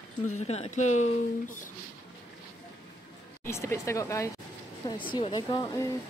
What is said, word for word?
Someone's looking at the clothes. Easter bits they got, guys. Let's see what they got here.